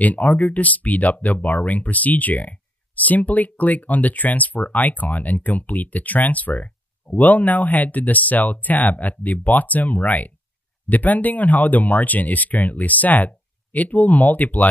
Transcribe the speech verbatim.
in order to speed up the borrowing procedure. Simply click on the transfer icon and complete the transfer. We'll now head to the Sell tab at the bottom right. Depending on how the margin is currently set, it will multiply